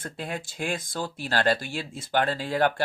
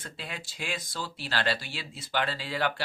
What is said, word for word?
सकते हैं छह सौ तीन आ रहा है, तो ये इस पहाड़ नहीं जाएगा आपका